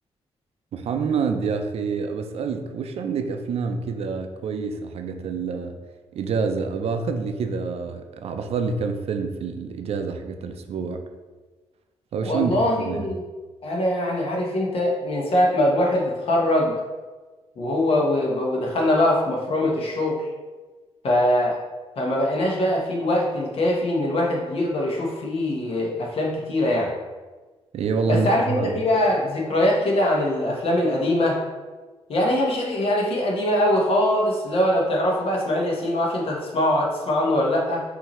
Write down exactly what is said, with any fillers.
محمد يا أخي بسألك وش عندك أفلام كذا كويسة حقت الإجازة؟ باخذ لي كذا، بحضر لي كم فيلم في الإجازة حقت الأسبوع. فوش عندك والله كذا؟ انا يعني عارف انت من ساعه ما الواحد اتخرج وهو و- ودخلنا بقى في مفرمه الشغل. ف فما بقيناش بقى في الوقت الكافي ان الواحد يقدر يشوف فيه افلام كتيره يعني. إي والله بس عارف انت في مثل. بقى ذكريات كده عن الافلام القديمه. يعني هي مش يعني في قديمه قوي خالص، اللي هو لو تعرفوا بقى اسماعيل ياسين، ما اعرفش انت هتسمعه هتسمع عنه ولا لا.